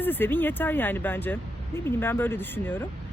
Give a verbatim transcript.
Sizi sevin yeter yani bence. Ne bileyim, ben böyle düşünüyorum.